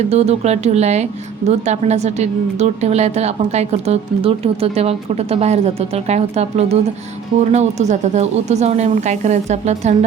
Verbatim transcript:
दूध उकळत ठेवलं आहे. दूध तापण्यासाठी दूध ठेवलं आहे तर आपण काय करतो, दूध ठेवतो तेव्हा कुठं तर बाहेर जातो तर काय होतं, आपलं दूध पूर्ण उतू जातं. तर उतू जाऊ नये म्हणून काय करायचं, आपलं थंड